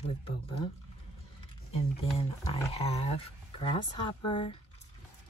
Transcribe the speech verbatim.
with Boba. And then I have Grasshopper,